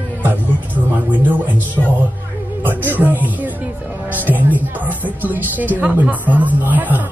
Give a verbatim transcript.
I looked through my window and saw a train standing perfectly still in front of my house.